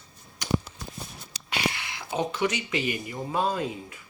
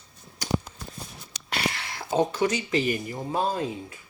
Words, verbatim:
Or could it be in your mind?